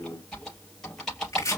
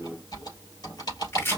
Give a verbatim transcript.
(no speech)